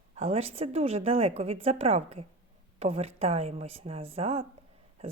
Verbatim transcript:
Але ж це дуже далеко від заправки. Повертаємось назад.